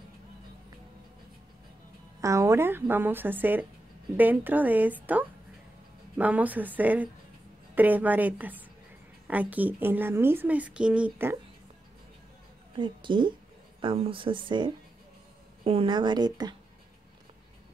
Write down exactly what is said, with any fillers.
Ahora vamos a hacer dentro de esto, vamos a hacer tres varetas. Aquí en la misma esquinita, aquí vamos a hacer una vareta.